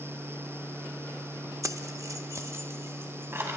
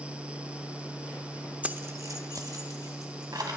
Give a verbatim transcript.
(no speech)